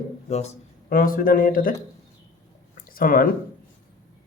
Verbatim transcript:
দশ, কোনো অসুবিধা নেই এটাতে। সমান